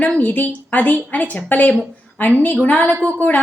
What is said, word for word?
ఇది అది అని చెప్పలేము. అన్ని గుణాలకు కూడా